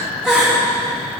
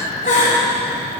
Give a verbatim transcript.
(no speech)